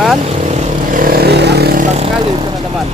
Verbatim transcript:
Jadi aktivitas sekali teman-teman.